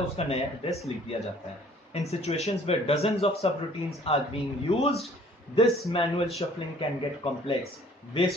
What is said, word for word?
उसका नया एड्रेस लिख दिया जाता है. In situations where dozens of subroutines are being used, this manual shuffling can get complex. Waste